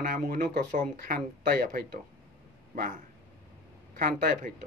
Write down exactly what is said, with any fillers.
นามูนุก็สมคันไตอภัยโตบ่าคันไตอภัยโต